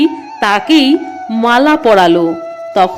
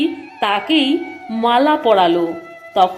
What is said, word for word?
তাকেই মালা পরালো। তখন